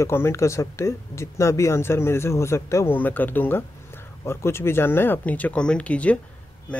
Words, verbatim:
Comment कर सकते हैं, जितना भी आंसर मेरे से हो सकता है वो मैं कर दूंगा। और कुछ भी जानना है आप नीचे कमेंट कीजिए। मैं